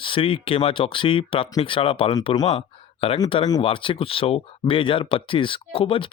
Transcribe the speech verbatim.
શ્રી કેમા ચોકસી પ્રાથમિક શાળા પાલનપુરમાં રંગતરંગ વાર્ષિક ઉત્સવ બે હજાર પચીસ ખૂબ જ